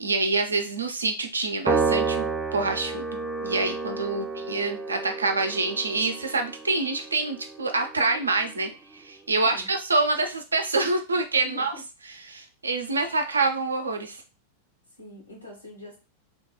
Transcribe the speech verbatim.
E aí, às vezes, no sítio tinha bastante borrachudo. E aí, quando vinha, atacava a gente. E você sabe que tem gente que tem, tipo, atrai mais, né? E eu acho que eu sou uma dessas pessoas, porque, nossa, eles me atacavam horrores. Sim, então, se um dia